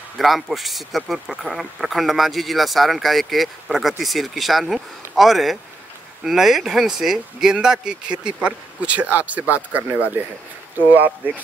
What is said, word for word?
ग्राम post Sheetalpur प्रखंड मांझी जिला सारण का एक प्रगतिशील किसान हूँ और नए ढंग से गेंदा की खेती पर कुछ आपसे बात करने वाले हैं। तो आप देख